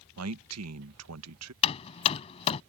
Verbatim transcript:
nineteen twenty-two.